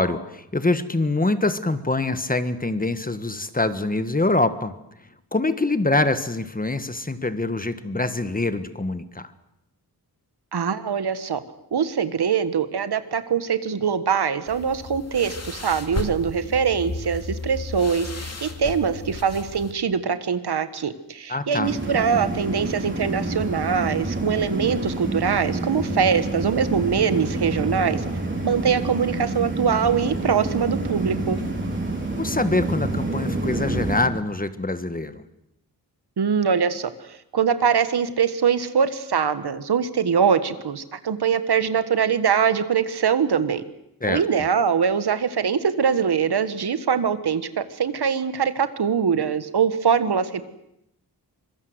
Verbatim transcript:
Eu vejo que muitas campanhas seguem tendências dos Estados Unidos e Europa. Como equilibrar essas influências sem perder o jeito brasileiro de comunicar? Ah, olha só. O segredo é adaptar conceitos globais ao nosso contexto, sabe? Usando referências, expressões e temas que fazem sentido para quem está aqui. Ah, E aí tá. misturar tendências internacionais com elementos culturais, como festas ou mesmo memes regionais, mantém a comunicação atual e próxima do público. Como saber quando a campanha ficou exagerada no jeito brasileiro? Hum, olha só. Quando aparecem expressões forçadas ou estereótipos, a campanha perde naturalidade e conexão também. O Certo. ideal é usar referências brasileiras de forma autêntica, sem cair em caricaturas ou fórmulas